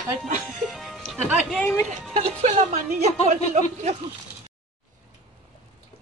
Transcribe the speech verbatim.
Ay, ay, Amy, ya le fue la manilla por el hombro.